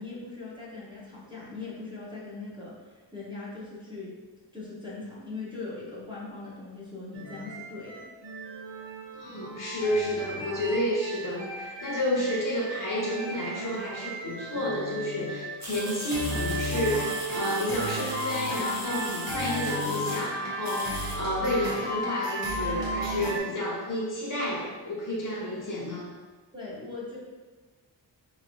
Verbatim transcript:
你也不需要再跟人家吵架，你也不需要再跟那个人家就是去就是争吵，因为就有一个官方的东西说你这样是对的。嗯，是的，是的，我觉得也是的。那就是这个牌整体来说还是不错的，就是前期可能是呃比较深邃，然后很专业的角度想，然后呃未来的话就是还是比较可以期待的，我可以这样理解吗？对，我觉